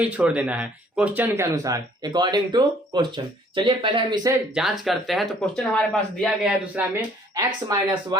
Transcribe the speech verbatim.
छोड़ देना है क्वेश्चन के अनुसार, अकॉर्डिंग टू क्वेश्चन। चलिए पहले हम इसे जांच करते हैं। तो क्वेश्चन हमारे पास दिया गया है दूसरा में एक्स माइनस वन